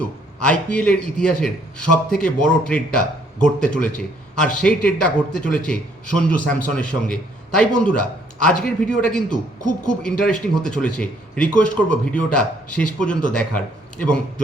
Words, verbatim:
আইপিএলের ইতিহাসের সবথেকে বড় ট্রেডটা ঘটতে চলেছে, আর সেই ট্রেডটা ঘটতে চলেছে সঞ্জু স্যামসনের সঙ্গে। তাই বন্ধুরা, আজকের ভিডিওটা কিন্তু খুব খুব ইন্টারেস্টিং হতে চলেছে। রিকোয়েস্ট করব ভিডিওটা শেষ পর্যন্ত দেখার, এবং